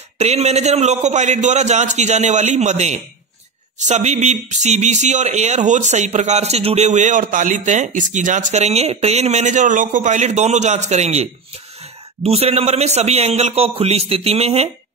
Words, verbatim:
Train manager एवं loco pilot द्वारा जांच की जाने वाली मदें, सभी सीबीसी और एयर होज सही प्रकार से जुड़े हुए और तालित हैं, इसकी जांच करेंगे। ट्रेन मैनेजर और लोको पायलट दोनों जांच करेंगे। दूसरे नंबर में सभी एंगल को खुली स्थिति में है।